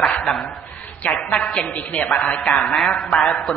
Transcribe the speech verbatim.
đặt đằng chạy đắt chân thì kia bạn hãy cả ná ba